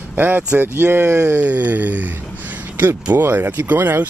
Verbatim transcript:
That's it. Yay. Good boy. Now keep going out.